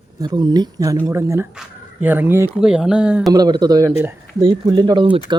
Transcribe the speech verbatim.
അപ്പോൾ ഉണ്ണി ഞാനും കൂടെ ഇങ്ങനെ ഇറങ്ങിയേക്കുകയാണ്. നമ്മളെവിടുത്തെ കണ്ടില്ലേ, ഇത് ഈ പുല്ലിൻ്റെ അവിടെ നിന്ന് നിൽക്കാം.